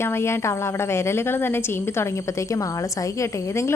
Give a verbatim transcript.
സഹിക്കാൻ വയ്യായിട്ട് അവൾ അവിടെ വിരലുകൾ തന്നെ ചീമ്പി തുടങ്ങിയപ്പോഴത്തേക്കും ആൾ സഹിക്കട്ടെ ഏതെങ്കിലും